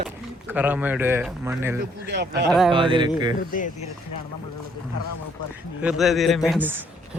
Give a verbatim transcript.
കറാമയുടെ മണ്ണിൽ ഇருக்கு. ഹൃദയതീരം മീൻസ്